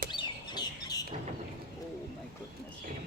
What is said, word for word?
Oh my goodness.